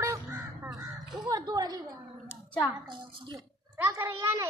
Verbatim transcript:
ऊपर दो आ जाएगा चार क्या कर रही है।